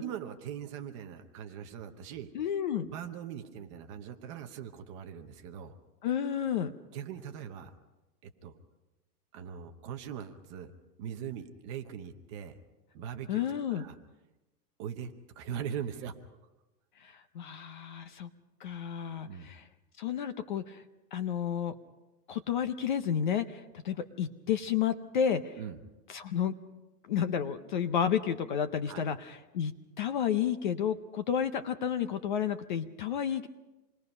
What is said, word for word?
今のは店員さんみたいな感じの人だったし、うん。バンドを見に来てみたいな感じだったからすぐ断れるんですけど、うーん。逆に例えば、えっと、あの、今週末、湖、レイクに行って、バーベうキューするかん。ら、おいでとか言われるんですよ。わあ、そっか。うん。そうなるとこう、あの、断りきれずにね、例えば行ってしまって、うん。その、なんだろう、そういうバーベキューとかだったりしはい。たら、行ったはいいけど、断りたかったのに断れなくて、行ったはいい